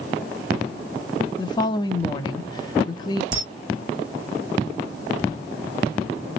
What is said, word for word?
The following morning, the Cle